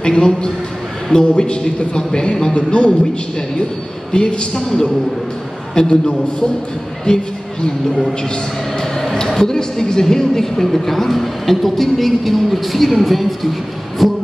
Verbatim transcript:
Engeland, Norwich ligt er vlakbij, maar de Norwich Terrier die heeft staande ogen. En de Norfolk die heeft hangende oortjes. Voor de rest liggen ze heel dicht bij elkaar en tot in negentienhonderdvierenvijftig vormden